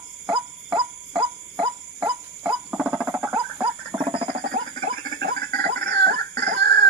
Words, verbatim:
(no speech)